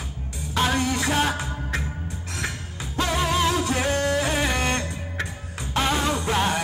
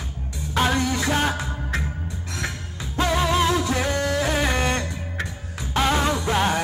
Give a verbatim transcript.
Alicia, oh yeah, all right.